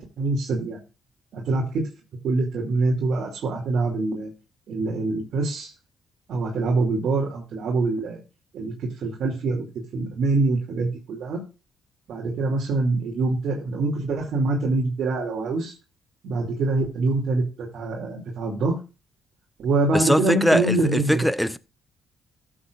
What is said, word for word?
تأمين سريع، هتلعب كتف بكل التمرينات بقى، سواء هتلعب البريس او هتلعبه بالبار او تلعبه بالكتف الخلفي او الكتف الامامي والحاجات دي كلها. بعد كده مثلا اليوم لو ممكن تدخل معاه تمرين الدراع لو عاوز. بعد كده هيبقى اليوم الثالث بتاع بتاع الظهر. وبعد بس هو كده الفكره ممكن الف- يوم الفكره الفكره الف...